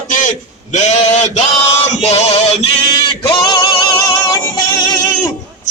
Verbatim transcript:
не дамо нікому.